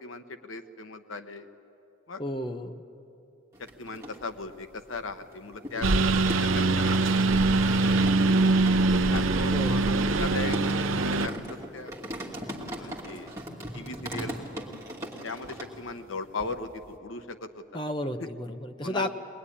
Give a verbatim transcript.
शक्तिमानचे dress famous झाले. मग हो. शक्तिमान कसा बोलते, कसा राहते, मुलं त्या टीव्ही सिरियल त्यामध्ये शक्तिमान जवळ पॉवर होती, तो उडू शकत होता. पॉवर होती. बरोबर आहे. तसं मग तर